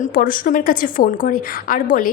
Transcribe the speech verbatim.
পরশুরামের কাছে ফোন করে আর বলে